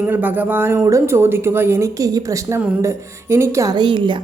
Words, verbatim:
നിങ്ങൾ ഭഗവാനോടും ചോദിക്കുക, എനിക്ക് ഈ പ്രശ്നമുണ്ട്, എനിക്കറിയില്ല.